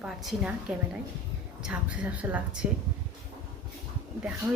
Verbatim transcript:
পারছি না ক্যামেরায়, ঝাপসা ঝাপসা লাগছে। দেখা